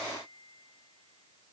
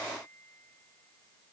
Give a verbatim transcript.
(no speech)